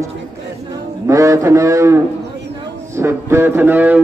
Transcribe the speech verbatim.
ሞት ነው፣ ስደት ነው።